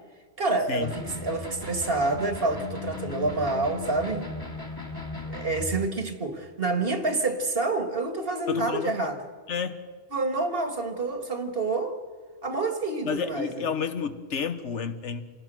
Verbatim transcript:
Cara, ela Sim. fica, ela fica estressada, fala que eu tô tratando ela mal, sabe? É, sendo que, tipo, na minha percepção, eu não tô fazendo Eu tô nada de falando. errado. É. Tô normal, só não tô, só não tô Mas é, e, e amolecida mais, ao né? mesmo tempo, é, é